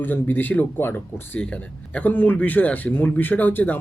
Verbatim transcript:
দুজন বিদেশি লোককে আটক করছি এখানে। এখন মূল বিষয় আসি, মূল বিষয়টা হচ্ছে